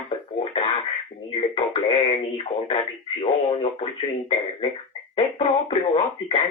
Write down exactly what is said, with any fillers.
per porta a mille problemi, contraddizioni, opposizioni interne, è proprio un'ottica